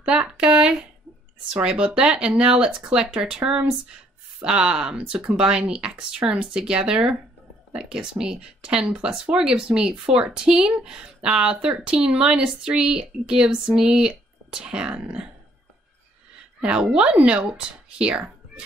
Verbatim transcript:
that guy. Sorry about that. And now let's collect our terms. Um, so combine the x terms together. That gives me ten plus four gives me fourteen. Uh, thirteen minus three gives me ten. Now one note here.